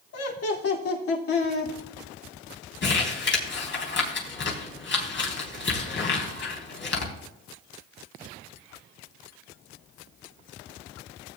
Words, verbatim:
(no speech)